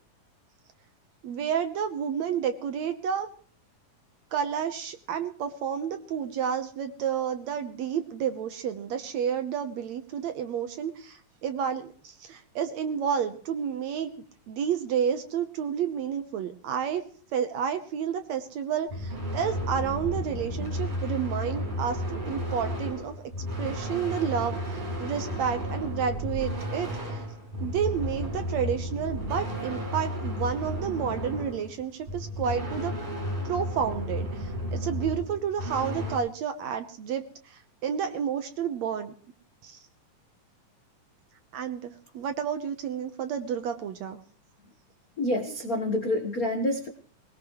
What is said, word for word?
where the women decorate the kalash and perform the pujas with uh, the deep devotion. The shared the belief to the emotion eval- is involved to make these days to truly meaningful. I fe- I feel the festival is around the relationship remind us to importance of expressing the love, respect and graduate it. They make the traditional but impact one of the modern relationship is quite to the profounded. It's a beautiful to the how the culture adds depth in the emotional bond. And what about you thinking for the Durga Puja? Yes, one of the gr- grandest